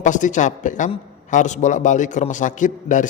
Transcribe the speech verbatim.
pasti capek kan, harus bolak-balik ke rumah sakit dari